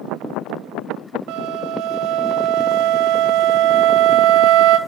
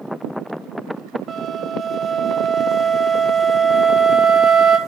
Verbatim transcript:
(no speech)